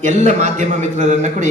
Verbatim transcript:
ಎಲ್ಲ ಮಾಧ್ಯಮ ಮಿತ್ರರನ್ನ ಕೂಡ